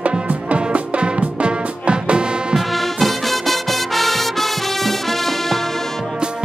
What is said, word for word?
(no speech)